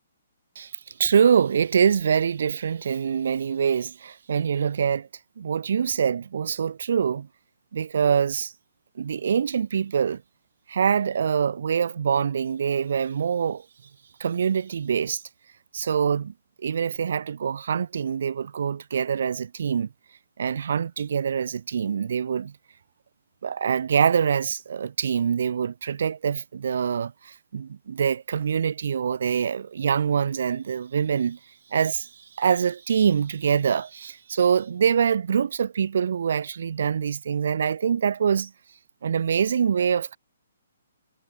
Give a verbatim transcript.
True, it is very different in many ways. When you look at what you said was so true, because the ancient people had a way of bonding. They were more community based. So even if they had to go hunting, they would go together as a team and hunt together as a team. They would uh, gather as a team. They would protect the the their community or their young ones and the women as as a team together. So there were groups of people who actually done these things, and I think that was an amazing way of